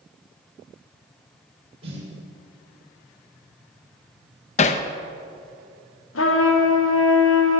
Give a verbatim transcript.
(no speech)